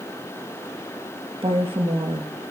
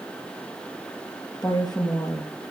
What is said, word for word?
Follow for more.